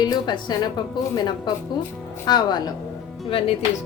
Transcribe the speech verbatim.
పచ్చిశనగపప్పు, మినప్పప్పు, ఆవాలు ఇవన్నీ తీసుకు